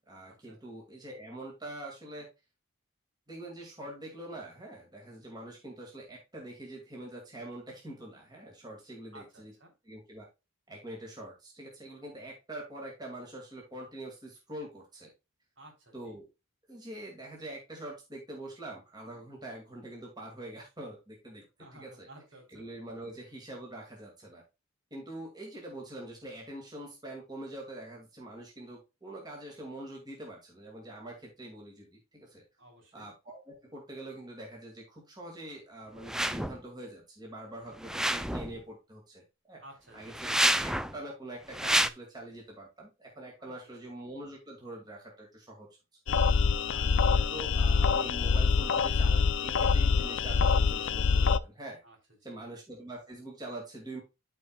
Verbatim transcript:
আ কিন্তু এই যে এমনটা আসলে দেখবেন যে শর্ট দেখলেও না, হ্যাঁ? দেখা যায় যে মানুষ কিন্তু আসলে একটা দেখে যে থেমে যাচ্ছে এমনটা কিন্তু না। হ্যাঁ? শর্টস যেগুলো দেখছে আচ্ছা, যে আচ্ছা। সেকেন্ড কিংবা এক মিনিটের শর্টস। ঠিক আছে? এগুলো কিন্তু একটার পর একটা মানুষ আসলে কন্টিনিউয়াসলি স্ক্রল করছে। আচ্ছা, তো জি। এই যে দেখা যায় একটা শর্টস দেখতে বসলাম, আধা ঘন্টা এক ঘন্টা কিন্তু পার হয়ে গেল দেখতে, দেখতে। ঠিক আছে? আচ্ছা, আচ্ছা। এগুলির মানে ওই যে হিসাবও রাখা যাচ্ছে না। কিন্তু এই যেটা বলছিলাম যে আসলে অ্যাটেনশন স্প্যান কমে যাওয়াতে দেখা যাচ্ছে মানুষ কিন্তু কোন কাজে আসলে মনোযোগ দিতে পারছে না। যেমন যে আমার ক্ষেত্রেই বলি যদি, ঠিক আছে? আ অবশ্যই। পড়ালেখা করতে গেলেও কিন্তু দেখা যায় যে খুব সহজেই আ মানে বিভ্রান্ত হয়ে যাচ্ছে। যে বারবার হয়তো নিয়ে, নিয়ে পড়তে হচ্ছে। হ্যাঁ? আচ্ছা, জি। আগে ছিল কি একটানা কোন একটা কাজ আসলে চালিয়ে যেতে পারতাম। এখন একটানা আচ্ছা, আসলে যে আচ্ছা। মনোযোগটা ধরে রাখাটা একটু সহজ হচ্ছে। হয়তো আ আপনি মোবাইল ফোন যদি চালান, এই ক্ষেত্রে এই জিনিসটা আপনি সবচেয়ে বেশি লক্ষ্য করবেন। হ্যাঁ? আচ্ছা, যে জি। মানুষ হয়তোবা Facebook চালাচ্ছে দুই